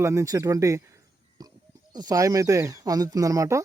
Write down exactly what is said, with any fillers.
అందించేటువంటి సాయం అయితే అందుతుందన్నమాట.